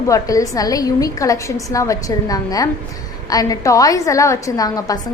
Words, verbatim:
Bottles நல்ல unique கலெக்ஷன்ஸ்லாம் வச்சுருந்தாங்க. அண்ட் டாய்ஸ் எல்லாம் வச்சுருந்தாங்க பசங்க